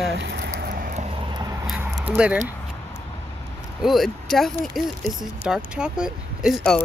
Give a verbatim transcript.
Uh, litter. Ooh, it definitely is. Is this dark chocolate? Is oh.